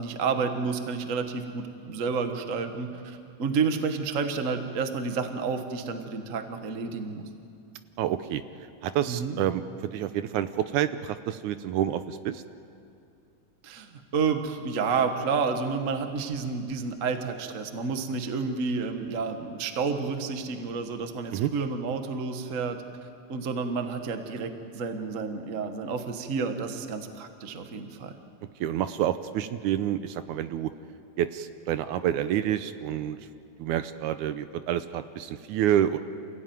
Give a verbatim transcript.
die ich arbeiten muss, kann ich relativ gut selber gestalten. Und dementsprechend schreibe ich dann halt erst mal die Sachen auf, die ich dann für den Tag noch erledigen muss. Ah, okay. Hat das, Mhm. ähm, für dich auf jeden Fall 'n Vorteil gebracht, dass du jetzt im Homeoffice bist? Äh, ja, klar, also, ne, man hat nicht diesen diesen Alltagsstress. Man muss nicht irgendwie, ähm, ja, Stau berücksichtigen oder so, dass man jetzt Mhm. früher mit dem Auto losfährt und sondern man hat ja direkt sein sein ja, sein Office hier. Das ist ganz praktisch auf jeden Fall. Okay, und machst du auch zwischen den ich sage mal, wenn du jetzt deine Arbeit erledigst und du merkst grade, dir wird alles grad bisschen viel